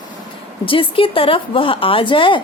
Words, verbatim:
जिसकी तरफ वह आ जाए